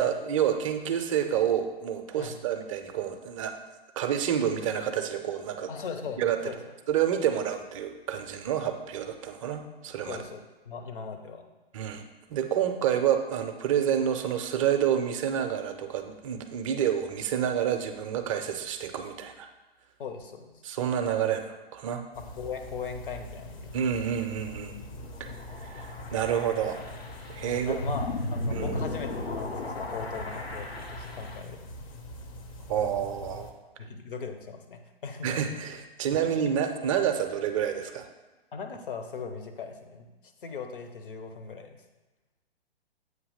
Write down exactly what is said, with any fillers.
要は研究成果をもうポスターみたいにこうな壁新聞みたいな形でこうなんか出来上がってる、それを見てもらうっていう感じの発表だったのかな、それまで。まあ、今までは。うん、で今回はあのプレゼンのそのスライドを見せながらとかビデオを見せながら自分が解説していくみたいな、そうですそうです、そんな流れなのかな。あ、講演講演会みたいな。うんうんうんうん。なるほど。英語、まあ、あの僕初めてなんですよ、サポートの今回で。はあ。ドキドキしてますね。ちなみにな長さどれぐらいですか？あ、長さはすごい短いですね。質疑応答入れてじゅうごふんぐらいです。